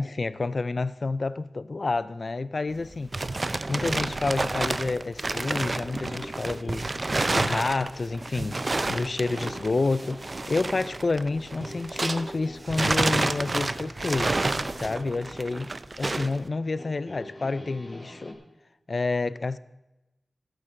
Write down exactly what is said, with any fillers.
Enfim, a contaminação tá por todo lado, né? E Paris, assim, muita gente fala que Paris é, é suja, muita gente fala dos ratos, enfim, do cheiro de esgoto. Eu, particularmente, não senti muito isso quando às vezes eu fui, sabe? Eu achei, assim, não, não vi essa realidade. Claro que tem lixo, é, as